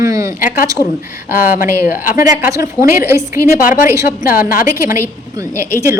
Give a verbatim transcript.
এক কাজ করুন, মানে আপনারা এক কাজ করুন, ফোনের স্ক্রিনে বারবার এইসব না দেখে, মানে এই যে